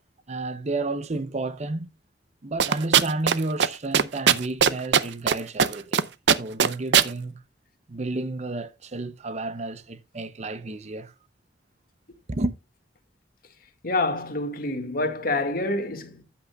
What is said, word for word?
Uh, they are also important, but understanding your strength and weakness it guides everything. So don't you think building that self awareness it make life easier? Yeah, absolutely. What career is